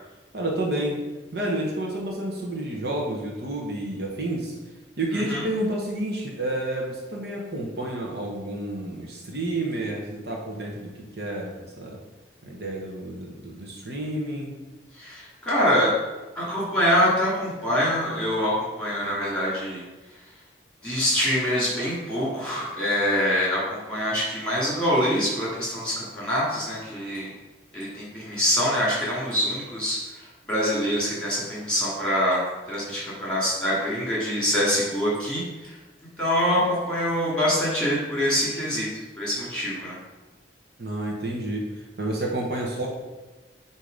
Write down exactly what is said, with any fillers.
Cara, eu tô bem. Velho, a gente conversou bastante sobre jogos, YouTube e afins. E eu queria te Uhum. perguntar o seguinte: é, você também acompanha algum streamer? Você tá por dentro do que que é essa a ideia do, do, do streaming? Cara, acompanhar até acompanho. Eu acompanho, na verdade, de streamers bem pouco. É, eu acompanho, acho que mais o Gaules pela questão dos campeonatos, né? Que ele, ele tem permissão, né? Acho que ele é um dos únicos brasileiros que tem essa permissão para transmitir campeonatos da gringa de C S G O aqui. Então eu acompanho bastante ele por esse quesito, por esse motivo, né? Não, entendi. Mas você acompanha só?